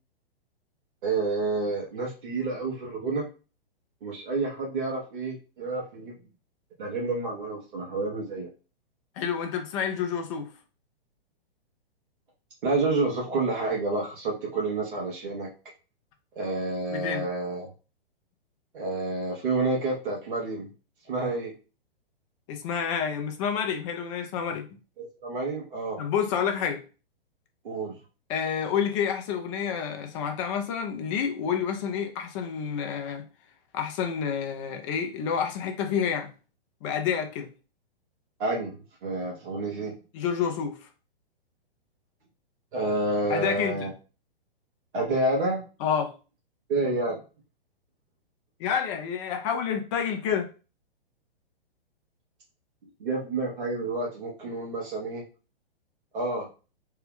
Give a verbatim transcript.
آه ناس تقيلة أوي في الغنى، ومش أي حد يعرف إيه يعرف يجيب الأغاني اللي هم عملوها الصراحة ويعمل زيها. حلو، انت بتسمع ايه لجورج وسوف؟ لا جورج وسوف كل حاجة بقى، خسرت كل الناس علشانك. مين تاني؟ آه آه في أغنية كده بتاعت مريم، اسمها إيه؟ اسمها اسمها مريم، حلو، اغنيه اسمها مريم. اسمها مريم؟ طب آه. بص اقول لك حاجه. قول. آه قول لي كده احسن اغنيه سمعتها مثلا ليه، وقول لي مثلا ايه احسن آه احسن آه ايه اللي هو احسن حته فيها يعني، بادائك كده. أني في في أغنية إيه؟ جورج وسوف. ادائك انت. آه أداء أنا؟ اه. إيه يعني؟ يعني يعني حاول يرتجل كده. جاب دماغي حاجة دلوقتي، ممكن نقول مثلا إيه؟ آه